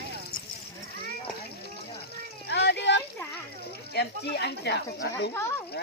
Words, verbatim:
Ờ được. Em chi anh chào đúng.